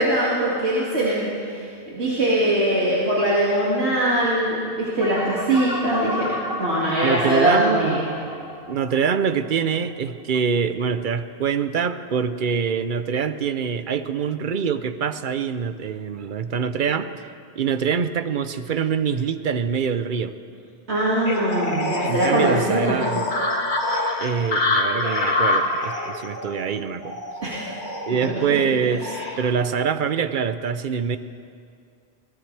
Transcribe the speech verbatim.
porque, no sé, dije por la diagonal, viste, las casitas, dije, no, no, era Notre Dame, Notre Dame lo que tiene es que, bueno, te das cuenta porque Notre Dame tiene, hay como un río que pasa ahí en, en donde está Notre Dame, y Notre Dame está como si fuera una islita en el medio del río. Ah, en cambio, la Sagrada, eh, la verdad que no me acuerdo, si me estuve ahí no me acuerdo. Y después, pero la Sagrada Familia, claro, está así en el medio